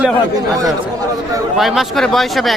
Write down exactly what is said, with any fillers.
কয় মাস করে বয়স হবে?